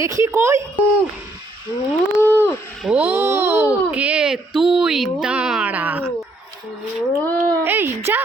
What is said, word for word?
দেখি কই ও কে তুই দাঁড়া এই যা